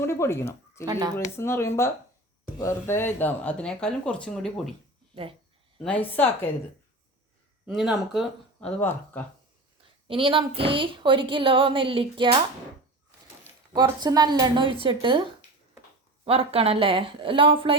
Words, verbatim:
കൂടി പൊടിക്കണം. Chilli flakes എന്ന് പറയുമ്പോൾ വെറുതെ ഇതാവും, അതിനേക്കാളും കുറച്ചും കൂടി പൊടി. ഏ നൈസാക്കരുത്. ഇനി നമുക്ക് അത് വറക്കാം. ഇനി നമുക്ക് ഈ ഒരു കിലോ നെല്ലിക്ക കുറച്ച് നല്ലെണ്ണ ഒഴിച്ചിട്ട് വറക്കണം അല്ലേ. Law flame